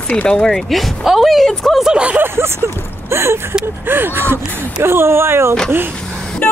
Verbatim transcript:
See, don't worry. Oh wait, it's close on us. Go a little wild.